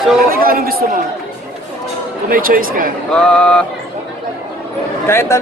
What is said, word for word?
So, anong gusto mo? Kung may choice ka? Ah, uh, kahit